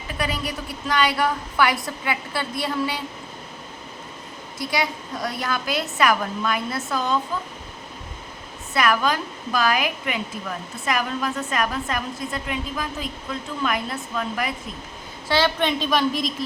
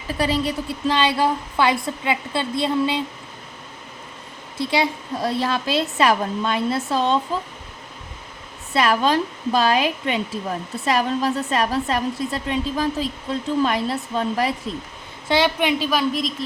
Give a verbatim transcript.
करेंगे तो कितना आएगा, फाइव सब्ट्रैक्ट कर दिया हमने, ठीक है। यहाँ पे seven minus of seven by twenty one, तो सेवन वन सा सेवन, सेवन थ्री सा ट्वेंटी वन, तो equal to minus one by three. चाहे आप ट्वेंटी वन भी